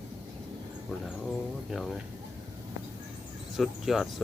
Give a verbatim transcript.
คุณแล้วพี่น้องไงสุดยอด